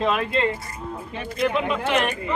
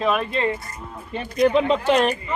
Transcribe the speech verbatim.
ते पण बघतोय.